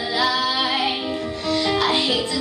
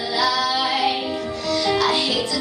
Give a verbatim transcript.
I hate to